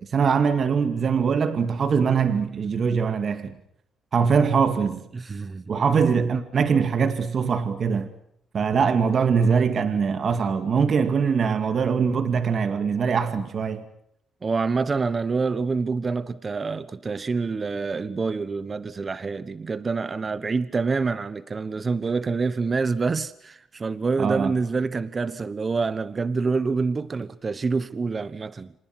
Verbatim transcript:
ثانوي عام علم علوم زي ما بقول لك، كنت حافظ منهج الجيولوجيا وانا داخل، حرفيا حافظ، وحافظ اماكن الحاجات في الصفح وكده. فلا الموضوع بالنسبه لي كان اصعب. ممكن يكون موضوع الاوبن بوك ده كان هيبقى بالنسبه لي احسن شويه. هو عامة أنا لولا الأوبن بوك ده أنا كنت كنت هشيل ال- البايو مادة الأحياء دي بجد. أنا أنا بعيد تماما عن الكلام ده، زي ما بقول لك أنا ليا في الماس بس. فالبايو ده اه بالنسبة لي كان كارثة، اللي هو أنا بجد لولا الأوبن بوك أنا كنت هشيله في أولى عامة.